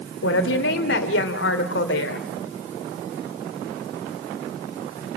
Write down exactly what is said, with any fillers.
What have you named that young article there?